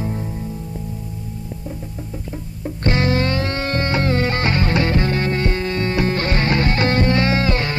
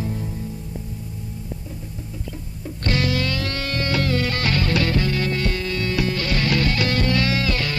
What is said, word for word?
(no speech)